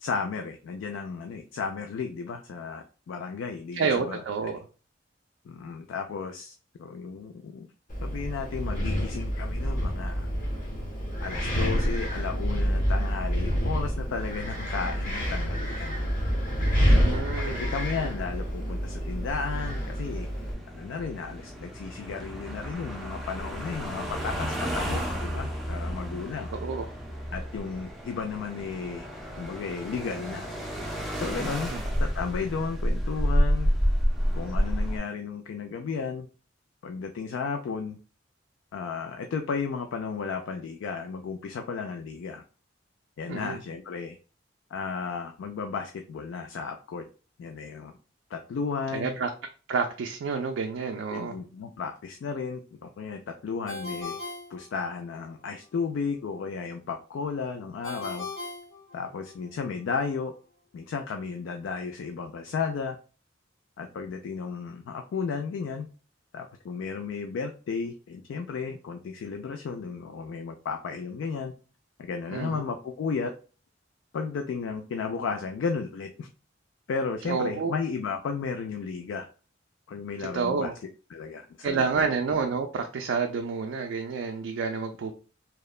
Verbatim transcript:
summer eh. Nandiyan ang ano eh, Summer League, di ba? Sa barangay. Di Ay, sa oo, barangay. totoo. Mm, tapos, yung, sabihin natin, magigising kami ng mga alas dose, alauna ng tanghali. Yung oras na talaga ng kain ng tanghali. Nakita mo yan, lalo pupunta sa tindahan. Kasi, ano na rin, alas, nagsisigarilyo na rin yung mga panahon na yung mga patakas na uh, magulang. Oo. At yung iba naman eh, kumbaga eh, legal na. So, diba, tatambay doon, kwentuhan, kung ano nangyari nung kinagabihan. Pagdating sa hapon, uh, ito pa yung mga panahon wala pang liga. Mag-umpisa pa lang ang liga. Yan na, mm-hmm. Siyempre, uh, magbabasketball na sa half court. Yan na yung tatluhan. Kaya pra- practice nyo, no? Ganyan, no? And, practice na rin. O kaya tatluhan, may pustahan ng ice tubig o kaya yung pop cola ng araw. Tapos minsan may dayo. Minsan kami yung dadayo sa ibang kalsada. At pagdating ng hapunan, ganyan. Tapos kung meron may birthday, eh, siyempre, konting celebration, o may magpapainom, ganyan. Ganun na mm. naman, mapupuyat. Pagdating ng kinabukasan, ganun ulit. Pero siyempre, oh, may iba pag meron yung liga. Pag may laro ng basket talaga. Kailangan, ano, no? Praktisado muna, ganyan. Hindi ka na magpu